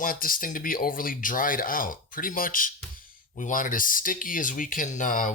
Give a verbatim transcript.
want this thing to be overly dried out. Pretty much we want it as sticky as we can uh,